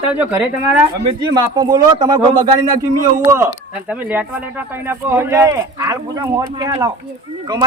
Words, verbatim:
જો ઘરે તમારા અમિતજી માપો બોલો તમારે કોઈ બગાડી નાખી મી એવું તમે લેટવા લેટવા કઈ નાખો હાલ પૂજા મોર કે લાવ